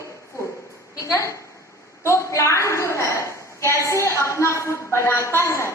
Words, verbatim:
Food, ठीक है। तो प्लांट जो है कैसे अपना फूड बनाता है